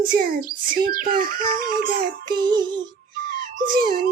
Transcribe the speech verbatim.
যাচ্ছে পাহারাতে।